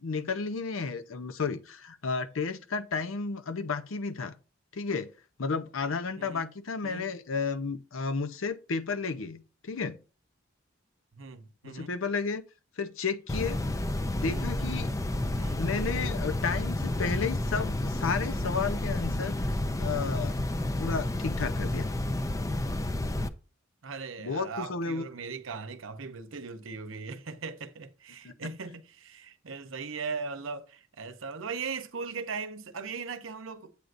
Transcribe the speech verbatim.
निकल ही नहीं है, सॉरी, टेस्ट का टाइम अभी बाकी भी था। ठीक है, मतलब आधा घंटा हम्म। बाकी था, मेरे हम्म। अ, अ, मुझसे पेपर ले गए। ठीक है, हम्म। मुझसे हम्म। पेपर ले गए, फिर चेक किए, देखा कि मैंने टाइम से पहले ही सब सारे सवाल के आंसर पूरा ठीक ठाक कर दिया। अरे यार, बहुत खुश हो गए आपकी वो। और मेरी कहानी काफी मिलती जुलती हो गई है। सही है, मतलब ऐसा, मतलब ये स्कूल के टाइम अब यही ना कि हम लोग